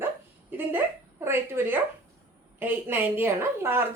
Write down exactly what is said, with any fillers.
ഇതിൻ്റെ റേറ്റ് വരിക eight ninety ആണ്. ലാർജ്